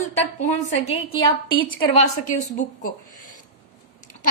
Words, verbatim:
तक पहुंच सके कि आप टीच करवा सके उस बुक को।